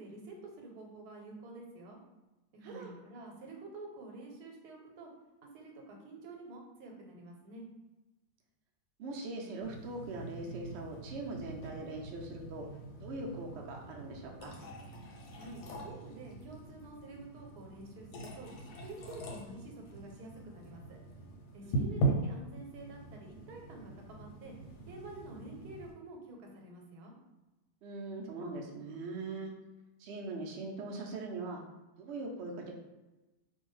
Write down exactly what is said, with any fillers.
リセットする方法が有効ですよ。で普段からセルフトークを練習しておくと、焦りとか緊張にも強くなりますね。もしセルフトークや冷静さをチーム全体で練習すると、どういう効果があるんでしょうか？はい、チームで共通のセルフトークを練習すると、緊張感の意思疎通がしやすくなります。で心理的安全性だったり一体感が高まって、現場での連携力も強化されますよ。うーん、そうなんですね。チームに浸透させるには、どういう声かけ